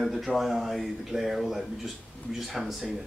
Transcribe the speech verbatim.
The dry eye, the glare, all that, we just we just haven't seen it.